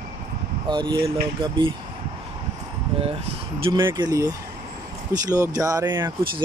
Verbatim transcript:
और ये लोग अभी जुम्मे के लिए कुछ लोग जा रहे हैं, कुछ